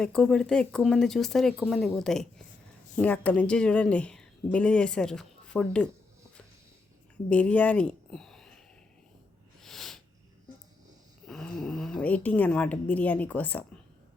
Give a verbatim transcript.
ఎక్కువ పెడితే ఎక్కువ మంది చూస్తారు, ఎక్కువ మంది పోతాయి. ఇంకా అక్కడి నుంచి చూడండి బిల్లు చేశారు. ఫుడ్ బిర్యానీ వెయిటింగ్ అనమాట బిర్యానీ కోసం.